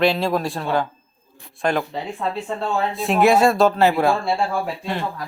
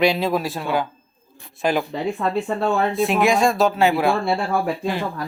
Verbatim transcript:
brand new condition পুরা চাই লওক direct service centre warranty single আছে ডট নাই পুরা নেটা খাও ব্যাটারি সব